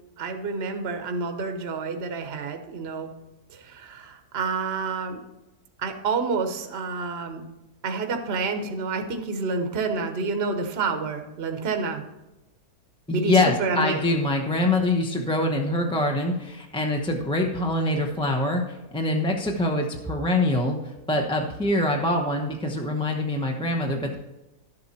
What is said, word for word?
I remember another joy that I had, you know, um, I almost, um, I had a plant, you know, I think it's lantana. Do you know the flower? Lantana. It is Yes, super I amazing. do. My grandmother used to grow it in her garden, and it's a great pollinator flower. And in Mexico, it's perennial. But up here, I bought one because it reminded me of my grandmother. But